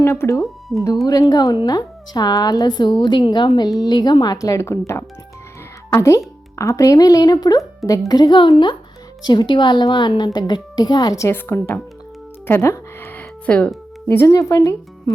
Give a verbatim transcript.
ఉన్నప్పుడు దూరంగా ఉన్న చాలా సూదింగ్గా మెల్లిగా మాట్లాడుకుంటాం. అదే ఆ ప్రేమే లేనప్పుడు దగ్గరగా ఉన్న చెవిటి వాళ్ళమా అన్నంత గట్టిగా అరిచేసుకుంటాం కదా. సో నిజం చెప్పండి,